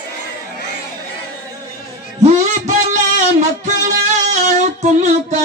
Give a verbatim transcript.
ही भला मखना हुक्म